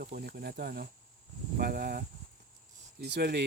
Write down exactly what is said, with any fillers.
kunin ko na to, no? Para usually